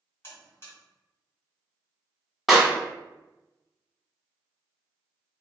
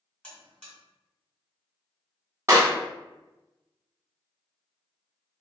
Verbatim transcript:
(no speech)